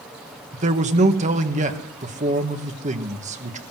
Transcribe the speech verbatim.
There was no telling yet the form of the things which